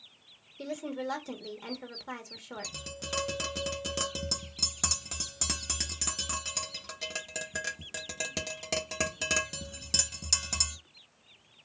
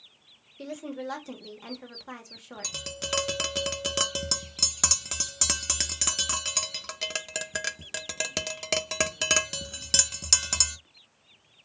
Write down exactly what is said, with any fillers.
He listened reluctantly, and her replies were short.